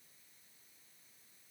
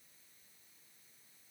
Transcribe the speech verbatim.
(no speech)